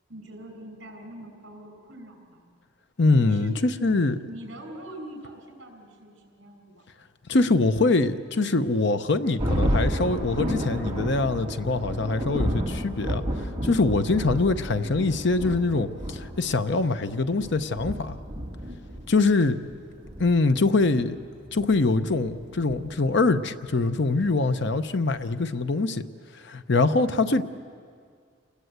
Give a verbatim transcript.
你觉得给你带来那么高的困扰吗？嗯，就是是你的恶欲表现到底是什么样子的？就是我会，就是我和你可能还稍微，我和之前你的那样的情况好像还稍微有些区别啊。就是我经常就会产生一些就是那种想要买一个东西的想法，就是嗯，就会就会有这种这种这种 urge，就是有这种欲望想要去买一个什么东西。然后它最